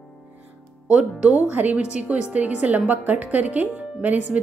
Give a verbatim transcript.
और दो हरी मिर्ची को इस तरीके से लंबा कट करके मैंने इसमें